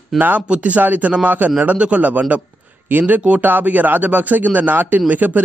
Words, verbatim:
நாம் புத்திசாலித்தனமாக நடந்து கொள்ள வேண்டும். இன்று கோட்டாபய ராஜபக்ச இந்த நாட்டின் மிகப்பெரிய